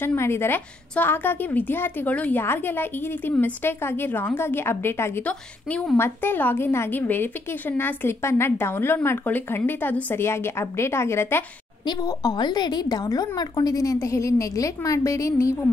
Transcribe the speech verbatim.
Question ಮಾಡಿದ್ದಾರೆ. So ಹಾಗಾಗಿ ವಿದ್ಯಾರ್ಥಿಗಳು ಯಾರಿಗೆಲ್ಲ ಈ ರೀತಿ ಮಿಸ್ಟೇಕ್ ಆಗಿ ರಾಂಗ್ ಆಗಿ ಅಪ್ಡೇಟ್ ಆಗಿತ್ತು, ನೀವು ಮತ್ತೆ ಲಾಗಿನ್ ಆಗಿ ವೆರಿಫಿಕೇಷನ್ನ ಸ್ಲಿಪ್ಪನ್ನು ಡೌನ್ಲೋಡ್ ಮಾಡ್ಕೊಳ್ಳಿ. ಖಂಡಿತ ಅದು ಸರಿಯಾಗಿ ಅಪ್ಡೇಟ್ ಆಗಿರುತ್ತೆ. ನೀವು ಆಲ್ರೆಡಿ ಡೌನ್ಲೋಡ್ ಮಾಡ್ಕೊಂಡಿದ್ದೀನಿ ಅಂತ ಹೇಳಿ ನೆಗ್ಲೆಕ್ಟ್ ಮಾಡಬೇಡಿ. ನೀವು